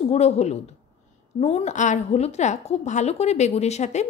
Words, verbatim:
গুঁড়ো হলুদ। নুন আর হলুদটা খুব ভালো করে বেগুনের সাথে